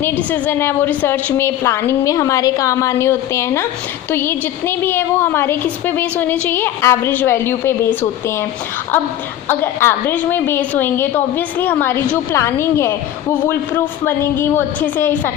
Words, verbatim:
Decision है वो research में, प्लानिंग में हमारे काम आने होते हैं ना। तो ये जितने भी है वो हमारे किस पे बेस होने चाहिए, एवरेज वैल्यू पे बेस होते हैं। अब अगर एवरेज में बेस होंगे तो ऑब्वियसली हमारी जो प्लानिंग है वो वुल प्रूफ बनेगी, वो अच्छे से इफेक्टिव